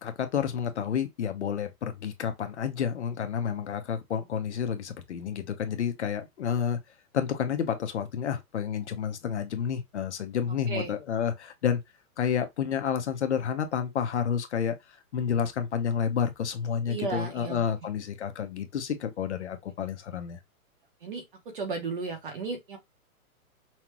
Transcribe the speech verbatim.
Kakak tuh harus mengetahui, ya boleh pergi kapan aja, mmm, karena memang Kakak ko kondisi lagi seperti ini gitu kan. Jadi kayak, eee, tentukan aja batas waktunya, "Ah, pengen cuman setengah jam nih, eee, sejam nih," buat Oke. eee, dan kayak punya alasan sederhana tanpa harus kayak menjelaskan panjang lebar ke semuanya Iya gitu iya, heeh, oke. kondisi Kakak. Gitu sih Kak kalau dari aku paling sarannya. Ini aku coba dulu ya Kak, ini yang